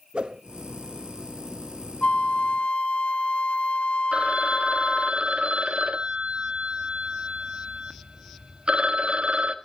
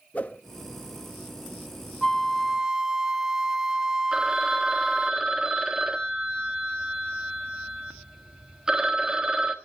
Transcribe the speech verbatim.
(no speech)